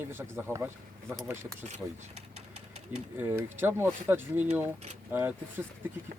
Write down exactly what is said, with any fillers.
Nie wiesz, jak zachować, zachować się przyzwoicie. I, y, chciałbym odczytać w imieniu y, tych wszystkich tych